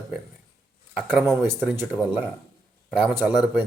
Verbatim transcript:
అక్రమం విస్తరించటం వల్ల ప్రేమ చల్లారిపోయింది.